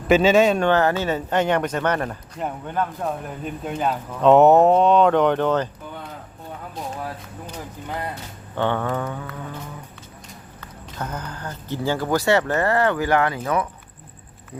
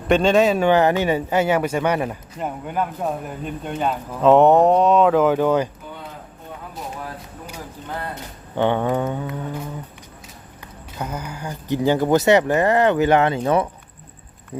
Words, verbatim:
เป็นได้ได้อันว่าอันนี้น่ะไอ้ย่างไปใส่มานั่นน่ะย่างไปนำเจ้าเลยเห็นเจ้าย่างเขาอ๋อโดยโดยเพราะว่าเพราะว่าเขาบอกว่าลุงเฮิมสิมาอ๋ออ่ากินยังก็บ่แซ่บแล้วเวลานี่เนาะ